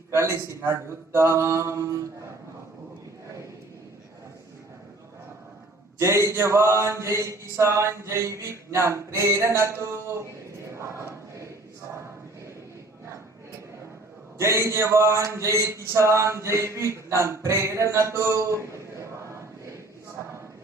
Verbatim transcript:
కలిసి నడుద్దాం. జై జవాన్ జై కిసాన్ జై విజ్ఞాన్ ప్రేరణతో, జై జవాన్ జై కిసాన్ జై విజ్ఞాన్ ప్రేరణతో